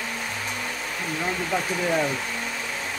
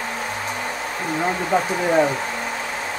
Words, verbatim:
Around the back of the house.